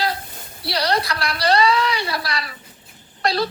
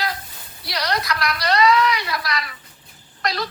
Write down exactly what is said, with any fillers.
เนี่ยเอ้ยทำนานเอ้ยทำนานไปรู้